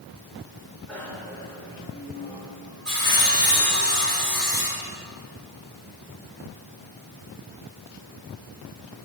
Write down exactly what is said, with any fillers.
(no speech)